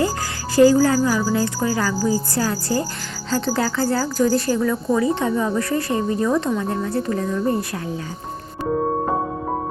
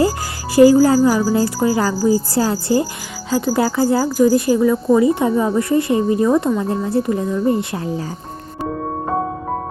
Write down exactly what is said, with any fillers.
সেইগুলো আমি অর্গানাইজ করে রাখবো ইচ্ছা আছে। হয়তো দেখা যাক, যদি সেগুলো করি তবে অবশ্যই সেই ভিডিও তোমাদের মাঝে তুলে ধরবো ইনশাআল্লাহ।